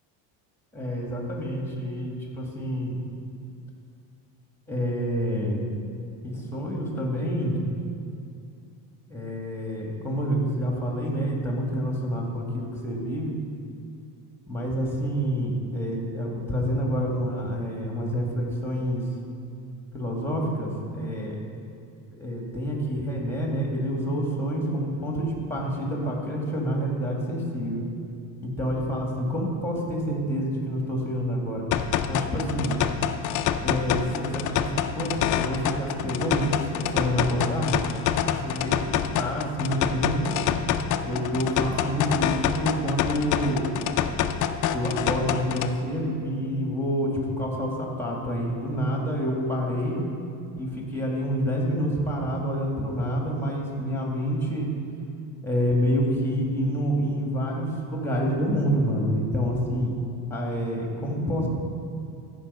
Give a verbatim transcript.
É, exatamente. E, tipo assim, é, e sonhos também, é, como eu já falei, né? Está muito relacionado com aquilo que você vive, mas assim, é, é, trazendo agora uma, é, umas reflexões filosóficas, é, é, tem aqui René, né? Ele usou os sonhos como ponto de partida para questionar a realidade sensível. Então ele fala assim, como posso ter certeza de que não estou sonhando agora? Então, tipo assim, e fiquei ali uns dez minutos parado olhando para o nada, mas minha mente é meio que indo em vários lugares do mundo, mano. Então, assim, é, como posso